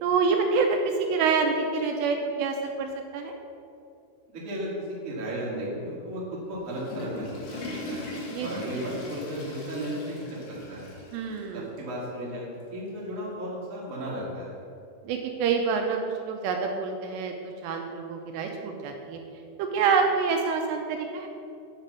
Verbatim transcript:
तो ये बताइए अगर किसी की राय अनदेखी रह जाए तो क्या असर पड़ सकता है? देखिए, अगर किसी की राय अनदेखी हो, तो वह खुद को अलग-थलग महसूस कर सकता है ये और तो कई है। बार सोचकर डिसीज़न लेने में झिझक सकता है। हुँ। सबकी बात सुनी जाए, तो टीम का जुड़ाव और-सा बना रहता है। देखिए, कई बार ना कुछ लोग ज़्यादा बोलते हैं, तो शांत लोगों की राय छूट जाती है। तो क्या कोई ऐसा आसान तरीका है?